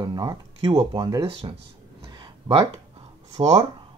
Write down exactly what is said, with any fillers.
naught q upon the distance. But for